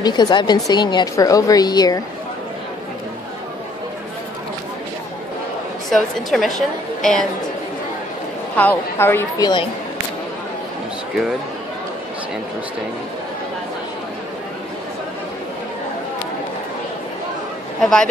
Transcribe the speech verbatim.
Because I've been singing it for over a year. So it's intermission, and how how are you feeling? It's good. It's interesting. Have I been